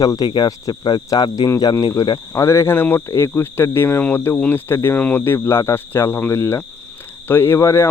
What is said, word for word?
সাল থেকে আসছে প্রায় চার দিন জার্নি করে। আমাদের এখানে মোট একুশটা ডিমের মধ্যে উনিশটা ডিমের মধ্যেই ব্লাড আসছে আলহামদুলিল্লাহ। তো এবারে